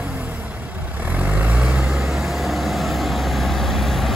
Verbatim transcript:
(no speech)